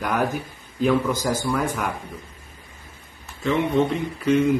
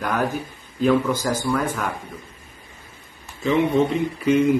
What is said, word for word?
e é um processo mais rápido. Então vou brincando